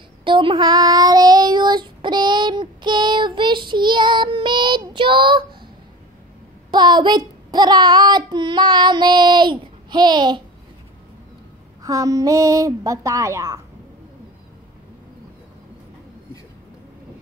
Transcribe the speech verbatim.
तुम्हारे उस प्रेम के विषय में जो पवित्र आत्मा में है हमें बताया।